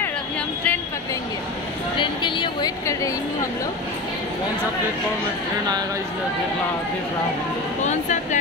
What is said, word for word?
अभी हम ट्रेन पकड़ेंगे, ट्रेन के लिए वेट कर रही हूँ हम लोग। कौन सा प्लेटफॉर्म में ट्रेन आएगा इसलिए देख रहा देख रहा हूँ कौन सा